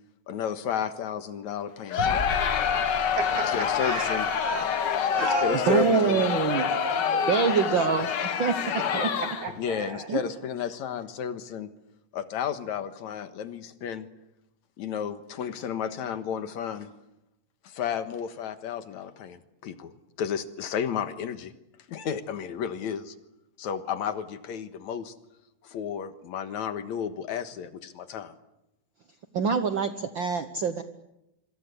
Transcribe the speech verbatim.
another five thousand dollars paying instead of servicing. Instead of servicing. There you go. Yeah, instead of spending that time servicing a thousand dollar client, let me spend, you know, twenty percent of my time going to find five more five thousand dollar paying people, because it's the same amount of energy. I mean, it really is. So I might as well get paid the most for my non-renewable asset, which is my time. And I would like to add to that